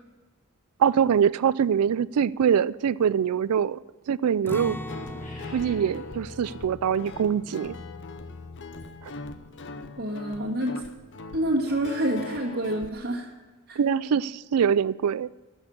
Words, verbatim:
澳洲感觉超市里面就是最贵的最贵的牛肉，最贵的牛肉估计也就四十多刀一公斤。哇，那那猪肉也太贵了吧？对啊，是是有点贵。